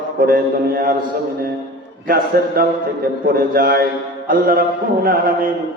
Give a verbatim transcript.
করে দুনিয়ার জমিনে গাছের ডাল থেকে পড়ে যায়। আল্লাহ রাব্বুল আলামিন